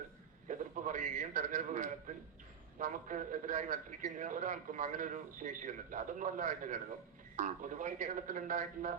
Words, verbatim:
എതിർപ്പ് പറയുകയും തെരഞ്ഞെടുപ്പ് കാലത്തിൽ നമുക്ക് എതിരായി മത്സരിക്കുന്ന ഒരാൾക്കും അങ്ങനെ ഒരു ശേഷിയൊന്നുമില്ല. അതൊന്നുമല്ല അതിന്റെ ഘടകം. പൊതുവായി കേരളത്തിൽ ഉണ്ടായിട്ടുള്ള